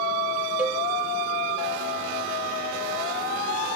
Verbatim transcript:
(no speech)